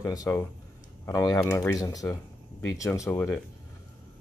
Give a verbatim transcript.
and so I don't really have no reason to be gentle with it.